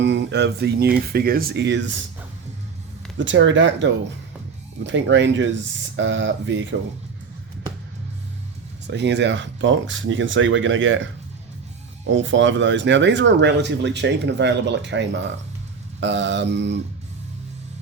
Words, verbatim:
One of the new figures is the Pterodactyl, the Pink Ranger's uh, vehicle. So here's our box, and you can see we're going to get all five of those. Now these are relatively cheap and available at Kmart. Um,